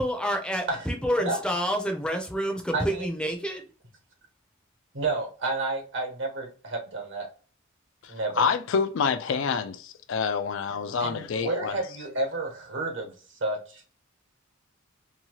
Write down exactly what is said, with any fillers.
People are at people are in no. stalls and restrooms completely I mean, naked? No, and I, I never have done that. Never. I pooped my pants uh, when I was on and a date where once. Have you ever heard of such